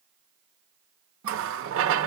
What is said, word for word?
(no speech)